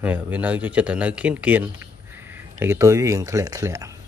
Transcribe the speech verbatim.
vì nơi cho chất ở nơi kiên kiên thì cái tôi vì thẻ thẻ